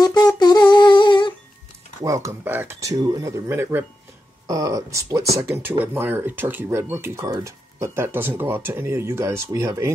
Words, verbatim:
Welcome back to another Minute Rip. Uh, split second to admire a Turkey Red rookie card, but that doesn't go out to any of you guys. We have